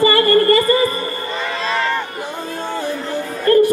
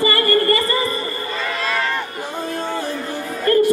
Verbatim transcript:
Side and guesses?